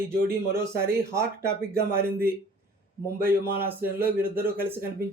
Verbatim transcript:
ఈ జోడీ మరోసారి హాట్ టాపిక్ గా మారింది. ముంబై విమానాశ్రయంలో వీరిద్దరూ కలిసి కనిపించారు.